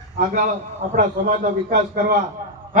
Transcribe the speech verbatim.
આગળ આપણા સમાજનો વિકાસ કરવા